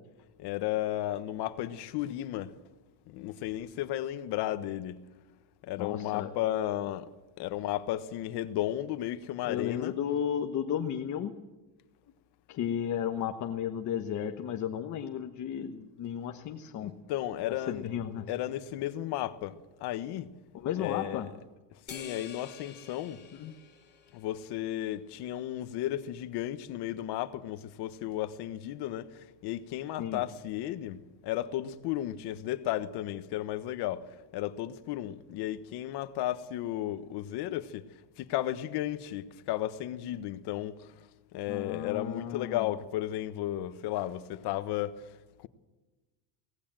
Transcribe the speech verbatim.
Era no mapa de Shurima. Não sei nem se você vai lembrar dele. Era um Nossa, mapa. Era um mapa assim redondo, meio que uma eu lembro arena. do, do Dominion, que era um mapa no meio do deserto, mas eu não lembro de nenhuma ascensão. Então, era, Acendeu, né? era nesse mesmo mapa. Aí. O mesmo é, mapa? Sim, aí no Ascensão você tinha um Zeref gigante no meio do mapa, como se fosse o Ascendido, né? E aí quem matasse Sim. ele era todos por um. Tinha esse detalhe também, isso que era o mais legal. Era todos por um. E aí quem matasse o, o Zeref ficava gigante, ficava acendido. Então é, ah. era muito legal. Que, por exemplo, sei lá, você tava